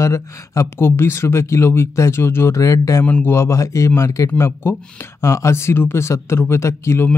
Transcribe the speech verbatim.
आपको बीस रुपये किलो बिकता है। जो जो रेड डायमंड गुआवा है ये मार्केट में आपको अस्सी रुपये सत्तर रुपये तक किलो में